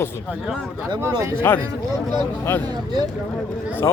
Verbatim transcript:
olsun. Hadi. Hadi. Sağ